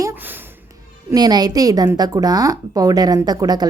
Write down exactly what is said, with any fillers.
నేనైతే ఇదంతా కూడా పౌడర్ అంతా కూడా